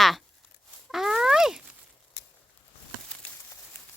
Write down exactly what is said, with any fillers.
อ้าย